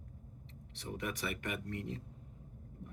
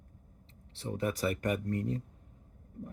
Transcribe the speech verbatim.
So that's iPad mini.